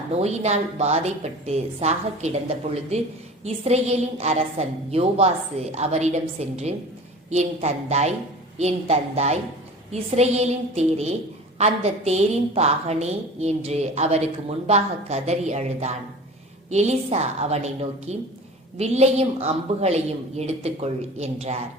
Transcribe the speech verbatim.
நோயினால் பாதைப்பட்டு சாக கிடந்த பொழுது இஸ்ரேலின் அரசன் யோவாசு அவரிடம் சென்று, என் தந்தாய், என் தந்தாய், இஸ்ரேலின் தேரே, அந்த தேரின் பாகனே என்று அவருக்கு முன்பாக கதறி அழுதான். எலிசா அவனை நோக்கி, வில்லையும் அம்புகளையும் எடுத்துக்கொள் என்றார்.